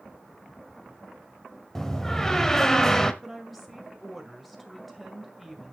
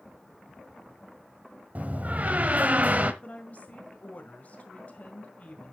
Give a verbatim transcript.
But I received orders to attend even